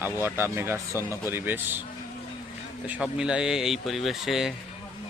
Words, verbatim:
আবহাওয়াটা মেঘাচ্ছন্ন পরিবেশ। তো সব মিলায়ে এই পরিবেশে